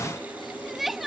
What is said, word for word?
(no speech)